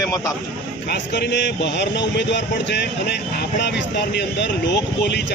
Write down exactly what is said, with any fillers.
મત આપજો. ખાસ કરીને બહારના ઉમેદવાર પણ છે અને આપણા વિસ્તારની અંદર લોકબોલી